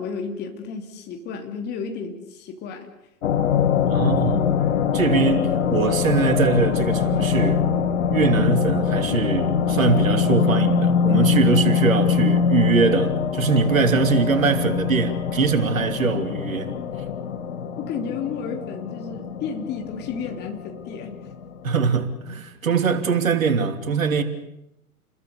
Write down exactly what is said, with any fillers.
我有一点不太习惯，感觉有一点奇怪。嗯，这边我现在在的这个城市，越南粉还是算比较受欢迎的。我们去都是需要去预约的，就是你不敢相信一个卖粉的店，凭什么还需要我预约？我感觉墨尔本就是遍地都是越南粉店。中餐中餐店呢？中餐店。